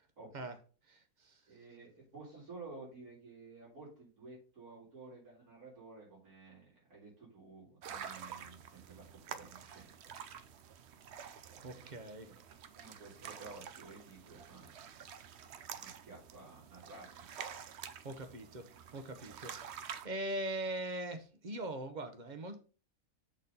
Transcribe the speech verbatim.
Ok. Eh, E, e posso solo dire che a volte il duetto autore-narratore, come hai detto tu, non è sempre la sofferenza. ok. Uno può essere bravo a scrivere libri, ma non schiaffa a narrarli. Ho capito, ho capito. E io, guarda, è molto